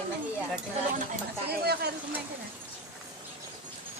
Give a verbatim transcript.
Mahiya. Sige, kuya, kayo kumain ka na.